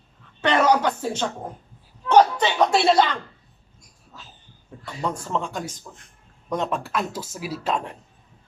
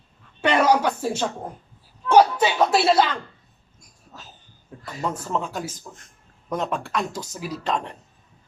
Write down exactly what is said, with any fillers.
Pero ang pasensya ko, konti-konti na lang! Nagkamang sa mga kalispan, mga pag-antos sa ginikanan.